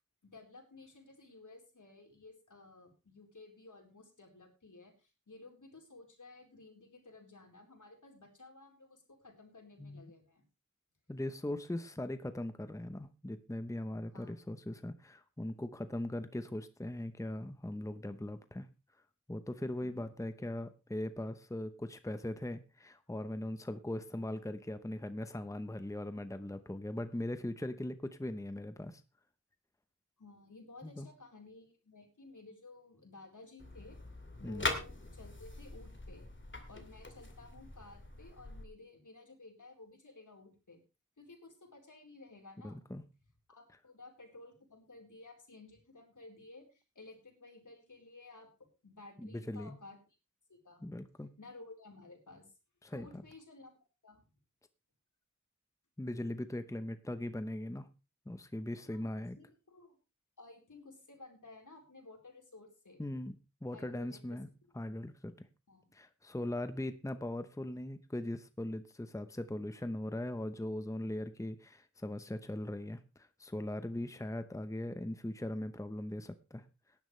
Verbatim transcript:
Developed nation जैसे US है, ये यूके भी ऑलमोस्ट डेवलप्ड ही है। ये लोग भी तो सोच रहा है ग्रीन टी की तरफ जाना। अब हमारे पास बचा हुआ, हम लोग उसको खत्म करने में लगे हुए हैं। रिसोर्सेज सारे ख़त्म कर रहे हैं ना, जितने भी हमारे पास हाँ। रिसोर्सेज हैं उनको ख़त्म करके सोचते हैं क्या हम लोग डेवलप्ड हैं। वो तो फिर वही बात है, क्या मेरे पास कुछ पैसे थे और मैंने उन सबको इस्तेमाल करके अपने घर में सामान भर लिया और मैं डेवलप्ड हो गया, बट मेरे फ्यूचर के लिए कुछ भी नहीं है मेरे पास। हाँ, ये बहुत तो अच्छा कहानी है कि मेरे जो दादाजी थे वो हम्म। चलते थे ऊँट पे, और मैं चलता हूँ कार पे, और मेरे मेरा जो बेटा है वो भी चलेगा ऊँट पे, क्योंकि कुछ तो बचा ही नहीं रहेगा ना। बिल्कुल। आप पूरा पेट्रोल खत्म कर दिए, आप सीएनजी खत्म कर दिए, इलेक्ट्रिक व्हीकल के लिए आप बैटरी का बिजली। औकात नहीं है किसी का, बिल्कुल। ना रोड है हमारे पास, तो सही ऊँट पे बात। ही चलना पड़ेगा। बिजली भी तो एक लिमिट तक ही बनेगी ना, उसकी भी हाँ, सीमा है एक। बिजली तो आई थिंक उससे बनता है ना, अपने वाटर रिसोर्स से, हम्म वाटर हाइड्रो डैम्स में। इलेक्ट्रिसिटी। Hydro electricity. हाँ। सोलार भी इतना पावरफुल नहीं है, क्योंकि जिस पोल्यू- जिस हिसाब से पोल्यूशन हो रहा है और जो ओजोन लेयर की समस्या चल रही है, सोलार भी शायद आगे इन फ्यूचर हमें प्रॉब्लम दे सकता है।